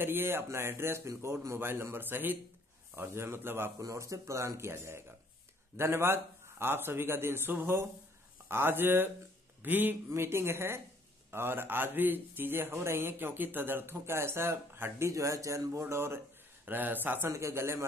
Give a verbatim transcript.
करिए, अपना address, pin code, mobile number सहित, और जो है मतलब आपको नोटशिप प्रदान किया जाएगा। धन्यवाद। आप सभी का दिन शुभ हो। आज भी मीटिंग है और आज भी चीजें हो रही हैं, क्योंकि तदर्थों का ऐसा हड्डी जो है चयन बोर्ड और शासन के गले में